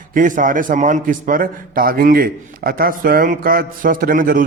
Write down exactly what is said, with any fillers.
कि सारे सामान किस पर टांगेंगे, अतः स्वयं का स्वस्थ रहना जरूरी